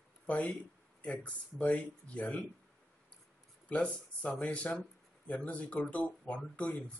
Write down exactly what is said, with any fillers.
pi x by L plus summation n is equal to one to infinity